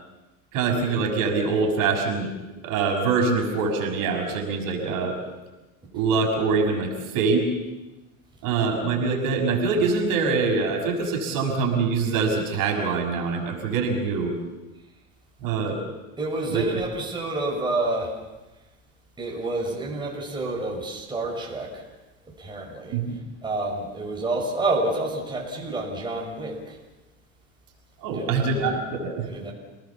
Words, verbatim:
kind of like think of like, yeah, the old-fashioned uh, version of fortune, yeah, which like means like uh, luck or even like fate uh, might be like that. And I feel like, isn't there a, uh, I feel like that's like some company uses that as a tagline now, and I'm forgetting who. Uh, it was like, in an episode of, uh, it was in an episode of Star Trek, apparently. Mm-hmm. um, it was also, oh, it's also tattooed on John Wick. Oh, did I did not.